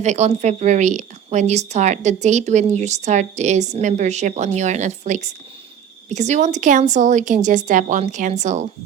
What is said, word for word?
Like on February, when you start, the date when you start is membership on your Netflix. Because you want to cancel, you can just tap on cancel.